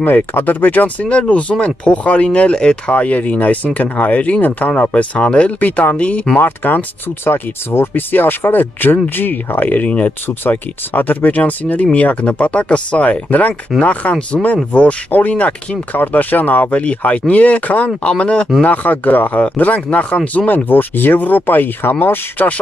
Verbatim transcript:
մեկ ադրբեջանցիներն ուզում են փոխարինել այդ հայերին, այսինքն հայերին ընդհանրապես հանել պիտանի մարդկանց ցուցակից, որպեսզի աշխարհը ջնջի հայերին այդ ցուցակից։ Ադրբեջանցիների միակ նպատակը սա է։ Նրանք նախանձում են, որ օրինակ Քիմ Քարդաշյանը ավելի հայտնի է, քան ԱՄՆ նախագահը։ Նրանք նախանձում են, որ Եվրոպայի համար